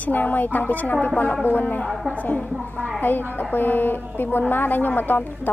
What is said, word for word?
ឆ្នាំហើយតាំងពីឆ្នាំពីរពាន់ដប់បួននេះចាហើយទៅពេលពីមុនមកដែរខ្ញុំមកត